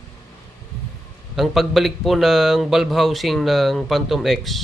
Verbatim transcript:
Ang pagbalik po ng valve housing ng Phantom X